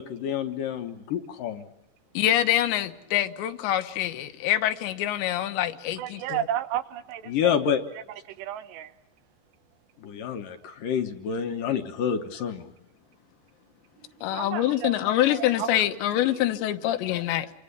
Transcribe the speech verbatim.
because they on the damn group call. Yeah, they on that, that group call shit. Everybody can't get on there. Only like eight well, people. Yeah, I was gonna say this. Yeah, but everybody could get on here. Boy, y'all not crazy, boy. Y'all need a hug or something. Uh, I'm really finna. I'm really finna say. I'm really finna say fuck the game night.